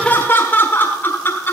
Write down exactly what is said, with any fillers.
(no speech)